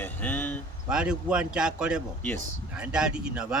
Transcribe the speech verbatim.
Ehe. Bali kuwa nchakolebo. Yes. Nandali na